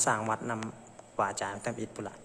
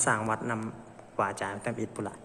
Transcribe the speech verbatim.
สร้างวัดนำกว่าอาจารย์แต้มอิฐปุระ